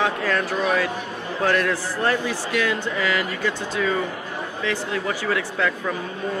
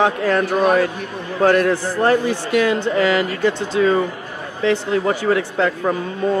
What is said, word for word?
Android, but it is slightly skinned, and you get to do basically what you would expect from more